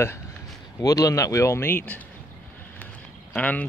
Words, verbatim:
woodland that we all meet, and